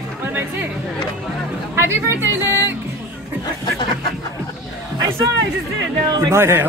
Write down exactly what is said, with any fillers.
What am I saying? Happy birthday, Nick! I saw what I just did. No, you might have.